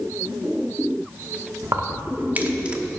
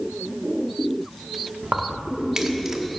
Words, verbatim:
(no speech)